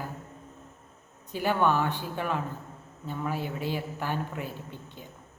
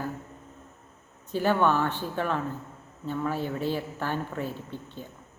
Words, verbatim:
ചില വാശികളാണ് നമ്മളെ എവിടെ എത്താൻ പ്രേരിപ്പിക്കുക.